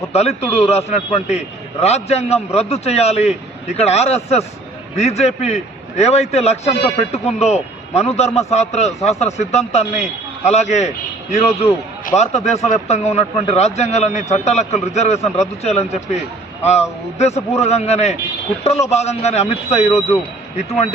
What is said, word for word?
దళితుడు రాసినటువంటి రాజ్యాంగం రద్దు చేయాలి. ఇక్కడ ఆర్ఎస్ఎస్ బీజేపీ ఏవైతే లక్ష్యంతో పెట్టుకుందో మనుధర్మ శాస్త్ర శాస్త్ర సిద్ధాంతాన్ని, అలాగే ఈరోజు భారతదేశ వ్యాప్తంగా ఉన్నటువంటి రాజ్యాంగాలన్నీ చట్టాలక్కలు రిజర్వేషన్ రద్దు చేయాలని చెప్పి ఆ ఉద్దేశపూర్వకంగానే కుట్రలో భాగంగానే అమిత్ షా ఈరోజు ఇటువంటి